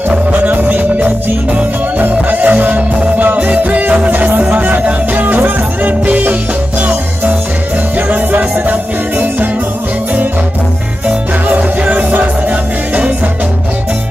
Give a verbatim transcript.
When I think that G, that's the man move out. The crew listen up, you can't trust in me. You can't trust in a feeling.